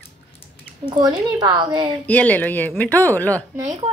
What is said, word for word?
खोल ही नहीं पाओगे। ये ले लो, ये मिठू लो। नहीं